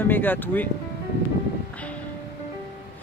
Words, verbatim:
Oméga Twin.